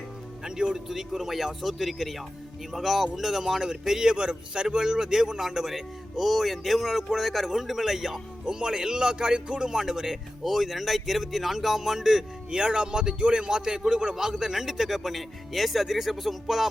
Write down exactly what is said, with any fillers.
நன்றியோடு துதிக்கிறோம் ஐயா, சோத்திருக்கிறியா. நீ மகா உன்னதமானவர், பெரியவர், சர்வ தேவன் ஆண்டவரே. ஓ என் தேவனோட கூட ஒன்றுமில்லை ஐயா, உம்மால எல்லா காரியம் கூடும் ஆண்டவரே. ஓ இந்த ரெண்டாயிரத்தி இருபத்தி நான்காம் ஆண்டு ஏழாம் மாதம் ஜூலை மாதம் கொடுக்கப்பட வாக்குத்த நன்றி தகப்பனே. ஏசு அதிர்ஷ்ட முப்பதாம்